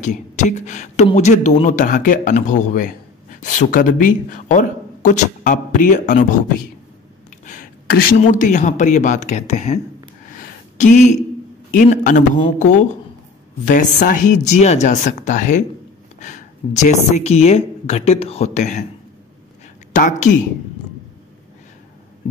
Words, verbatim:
की। ठीक, तो मुझे दोनों तरह के अनुभव हुए, सुखद भी और कुछ अप्रिय अनुभव भी। कृष्णमूर्ति यहां पर यह बात कहते हैं कि इन अनुभवों को वैसा ही जिया जा सकता है जैसे कि ये घटित होते हैं, ताकि